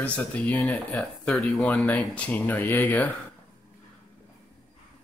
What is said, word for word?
At the unit at thirty-one nineteen Noriega.